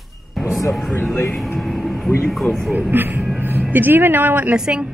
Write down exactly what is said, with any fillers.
What's up, pretty lady? Where you come from? Did you even know I went missing?